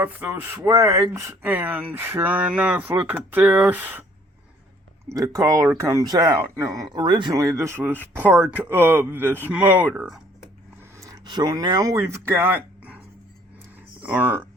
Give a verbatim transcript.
off those swags, and sure enough, look at this. The collar comes out. Now, originally this was part of this motor. So now we've got our